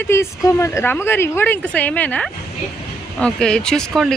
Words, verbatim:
తీసుకోమని రాముగారు ఇవి కూడా ఇంకా సేమేనా? ఓకే చూసుకోండి